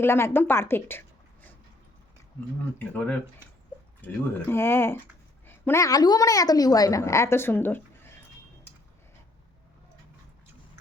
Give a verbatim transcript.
দেখলাম একদম পারফেক্ট। হ্যাঁ মনে হয় আলুও মনে হয় এত লিউ হয় না, এত সুন্দর।